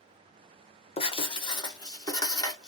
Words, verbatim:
(no speech)